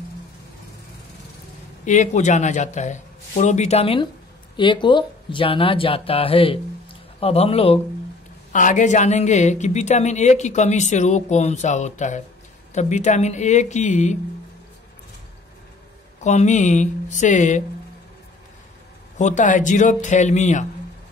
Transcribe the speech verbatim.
ए को जाना जाता है, प्रोविटामिन ए को जाना जाता है। अब हम लोग आगे जानेंगे कि विटामिन ए की कमी से रोग कौन सा होता है। तब विटामिन ए की कमी से होता है जीरोप्थेल्मिया।